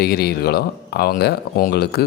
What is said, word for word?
செய்கிறீர்களோ அவங்க உங்களுக்கு